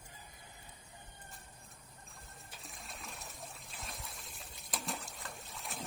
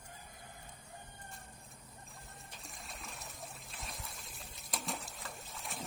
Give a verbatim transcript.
(no speech)